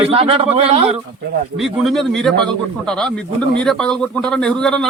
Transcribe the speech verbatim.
మీ గుండె మీద మీరే పగలు కొట్టుకుంటారా? మీ గుండెను మీరే పగలు కొట్టుకుంటారా? నెహ్రూ గారు